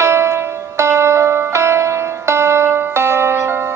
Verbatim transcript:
(no speech)